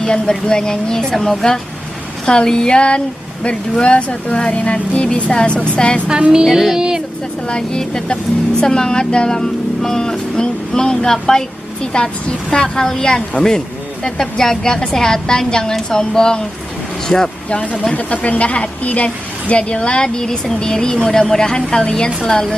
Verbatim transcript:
Kalian berdua nyanyi, semoga kalian berdua suatu hari nanti bisa sukses. Amin. Dan lebih sukses lagi, tetap semangat dalam meng meng menggapai cita-cita kalian. Amin. Tetap jaga kesehatan, jangan sombong. Siap. Jangan sombong, tetap rendah hati dan jadilah diri sendiri. Mudah-mudahan kalian selalu